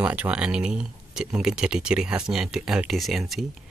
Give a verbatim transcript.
cuma-cuaan ini mungkin jadi ciri khasnya L D C N C.